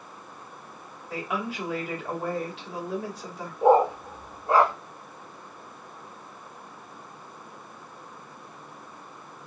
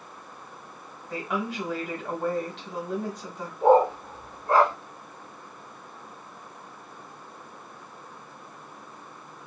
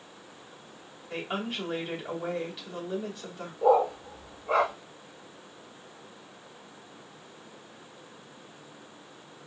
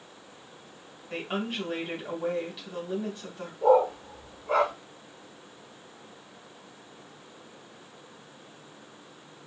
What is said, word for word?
They undulated away to the limits of the